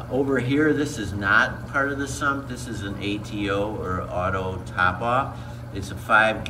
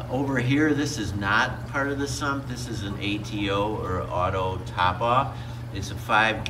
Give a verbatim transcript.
Over here, this is not part of the sump. This is an A T O or auto top off. It's a five